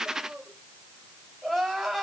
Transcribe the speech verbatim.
(no speech)